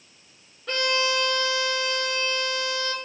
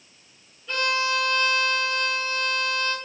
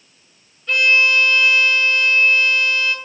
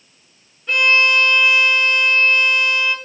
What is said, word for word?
(no speech)